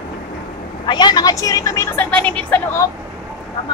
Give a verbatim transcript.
Ayan, mga cherry tomatoes ang tanim dito sa loob.